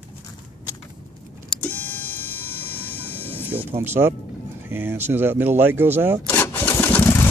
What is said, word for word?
Fuel pump's up, and as soon as that middle light goes out,